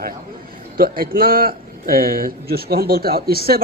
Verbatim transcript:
तो इतना जिसको हम बोलते हैं इससे